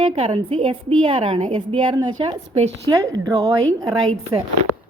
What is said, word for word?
Currency S D R ആണ്. S D R എന്ന് വെച്ചാൽ സ്പെഷ്യൽ ഡ്രോയിങ് റൈറ്റ്സ്.